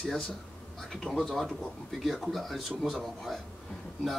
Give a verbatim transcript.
siasa akitongoza watu kwa kumpigia kura alisumuza mambo haya. Mm-hmm. Na